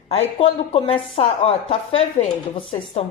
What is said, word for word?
Aí quando começar, ó, tá fervendo, vocês estão